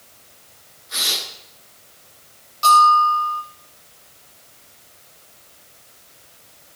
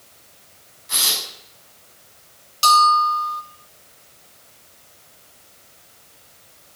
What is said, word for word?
(no speech)